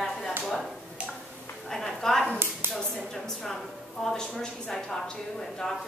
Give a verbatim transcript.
back of that book. And I've gotten those symptoms from all the shmurshkis I talked to and doctors.